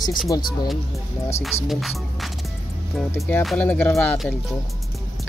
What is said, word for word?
six volts ba yun? Mga six volts. Puti, kaya pala nagra-rattle to.